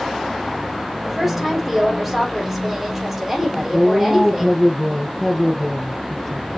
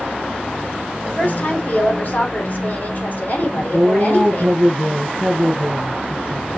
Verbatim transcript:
The first time Theo ever saw her display an interest in anybody or anything. Oh, cover boy, cover boy.